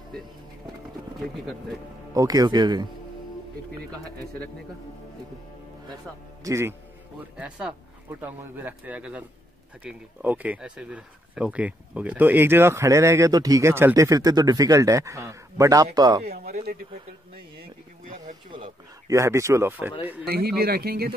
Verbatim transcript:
देखिए करते हैं। Okay okay okay. एक तरीका है ऐसे रखने का, देखो ऐसा। जी जी। और ऐसा और टांगों में भी रखते हैं अगर ज्यादा थकेंगे। ओके ऐसे भी। Okay okay. तो एक जगह खड़े रह गए तो ठीक है। हाँ। चलते फिरते तो डिफिकल्ट है। हाँ। बट आप हमारे लिए डिफिकल्ट नहीं है क्योंकि we are habitual of it. You are habitual of it. यही भी रखेंगे तो